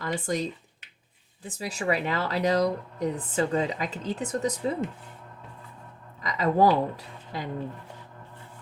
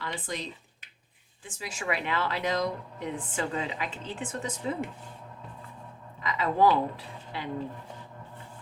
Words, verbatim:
honestly, this mixture right now, I know is so good. I could eat this with a spoon. I, I won't, and